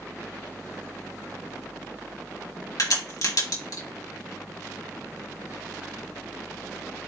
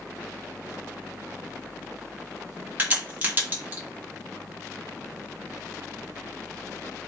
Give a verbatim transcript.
(no speech)